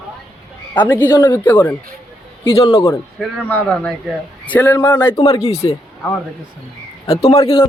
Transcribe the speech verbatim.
আপনি কি জন্য ভিক্ষা করেন? কি জন্য করেন? ছেলের মা নাই। ছেলের মা নাই, তোমার কি হয়েছে? আমার দেখেছেন। আর তোমার কি